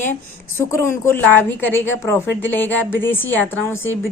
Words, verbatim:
शुक्र उनको लाभ ही करेगा, प्रॉफिट दिलाएगा। विदेशी यात्राओं से